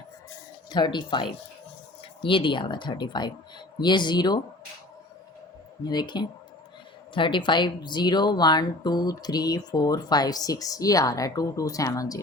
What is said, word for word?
Thirty five, ये दिया हुआ थर्टी फाइव, ये ज़ीरो, ये देखें thirty five, zero one two three four five six, ये आ रहा है टू टू सेवन ज़ीरो।